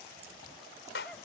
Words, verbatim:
(no speech)